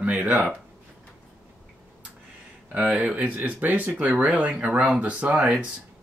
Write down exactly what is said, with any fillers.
made up. Uh, it, it's, it's basically railing around the sides